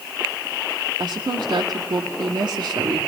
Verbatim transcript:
I suppose that would be necessary